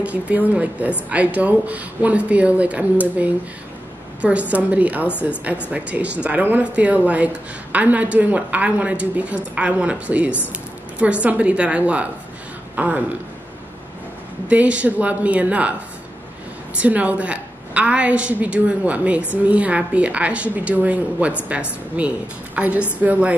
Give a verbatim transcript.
keep feeling like this. I don't want to feel like I'm living for somebody else's expectations. I don't want to feel like I'm not doing what I want to do because I want to please for somebody that I love. Um, they should love me enough to know that I should be doing what makes me happy. I should be doing what's best for me. I just feel like